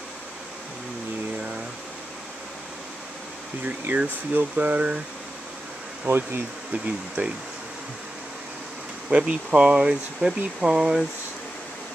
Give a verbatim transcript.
Yeah. Does your ear feel better? Look at look at things. Webby paws, webby paws.